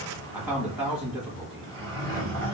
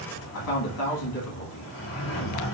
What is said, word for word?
I found a thousand difficulties.